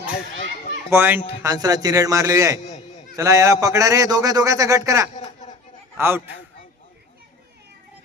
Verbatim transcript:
Point हंसराजची red मारलेली आहे. चला याला पकडा रे, दोघा दोघाचा गट करा. आउट.